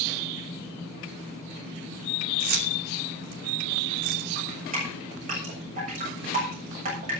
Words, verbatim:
(no speech)